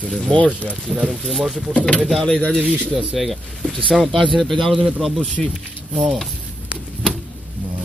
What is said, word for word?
Može, ja ti nadam te da može pošto je pedala i dalje višne od svega. Znači samo pazi na pedalu da ne probuši ovo.